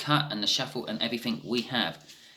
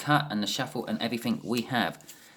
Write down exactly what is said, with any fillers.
cut and the shuffle and everything we have.